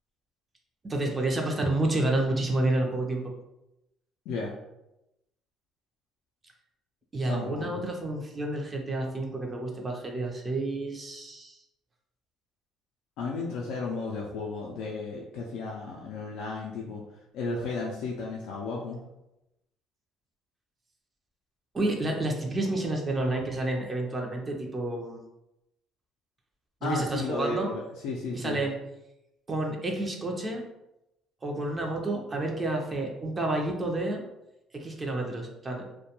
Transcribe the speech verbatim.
Entonces podías apostar mucho y ganar muchísimo dinero en poco tiempo. Ya. Yeah. ¿Y alguna otra función del G T A cinco que me guste para el G T A seis? A mí me interesa los modos de juego de que hacía en online, tipo el Hide and Seek también estaba guapo. Uy, la, las típicas misiones del online que salen eventualmente, tipo... Ah, si estás jugando de... sí, sí, y sí. Sale con X coche o con una moto a ver qué hace un caballito de X kilómetros. Plan,